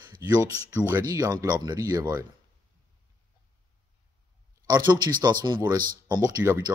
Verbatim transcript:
յոթ գյուղերի, անկլավների եւ այլն։ Արդյոք չի ստացվում, որ այս ամբողջ իրավիճակը